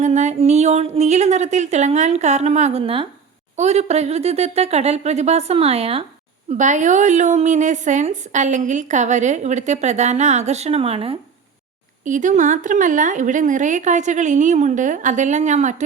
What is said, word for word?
Neon നീല നിറത്തിൽ തിളങ്ങാൻ കാരണമാകുന്ന ഒരു പ്രകൃതിദത്ത കടൽ പ്രതിഭാസമായ ബയോലൂമിനെസെൻസ് അല്ലെങ്കിൽ കവര് ഇവിടുത്തെ പ്രധാന ആകർഷണമാണ്. ഇതുമാത്രമല്ല, ഇവിടെ നിറയെ കാഴ്ചകൾ ഇനിയുമുണ്ട്. അതെല്ലാം ഞാൻ മറ്റു